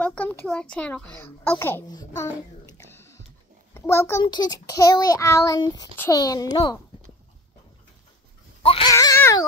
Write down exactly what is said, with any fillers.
welcome to our channel. Okay, um, welcome to Kaylee Allen's channel. Ow!